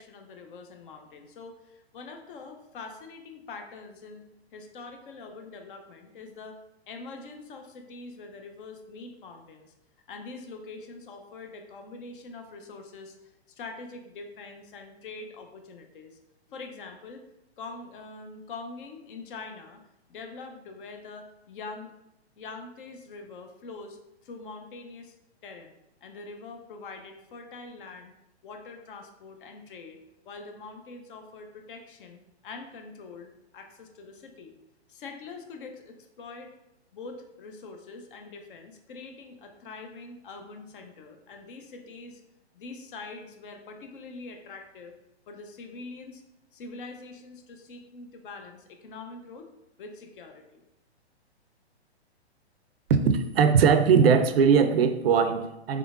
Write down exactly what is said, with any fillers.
of the rivers and mountains. So, one of the fascinating patterns in historical urban development is the emergence of cities where the rivers meet mountains. And these locations offered a combination of resources, strategic defense, and trade opportunities. For example, Kong, um, Konging in China developed where the Yang, Yangtze River flows through mountainous terrain, and the river provided fertile land, water transport, and trade, while the mountains offered protection and controlled access to the city. Settlers could ex- exploit both resources and defense, creating a thriving urban center. And these cities, these sites were particularly attractive for the civilians, civilizations to seeking to balance economic growth with security. Exactly, that's really a great point. And